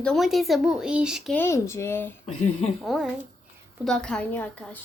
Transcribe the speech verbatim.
Domatese bu işkence. Oy. Bu da kaynıyor arkadaşlar.